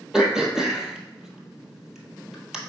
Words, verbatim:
(no speech)